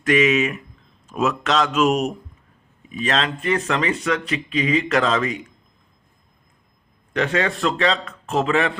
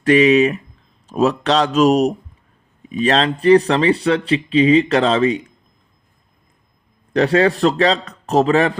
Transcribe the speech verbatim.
पिस्ते व काजू यांची समिश्र चिक्कीही करावी. तसेच सुक्या खोबऱ्यात